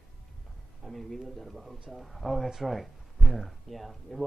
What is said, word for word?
I mean, we lived out of a hotel. Oh, that's right. Yeah. Yeah. It